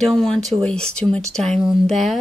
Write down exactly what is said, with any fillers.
don't want to waste too much time on that.